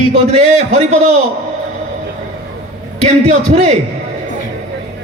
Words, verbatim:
ହରିପଦ କେମିତି ଅଛୁ ରେ?